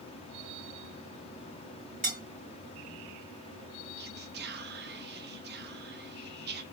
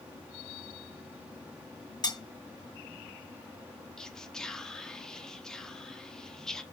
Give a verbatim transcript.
It's time.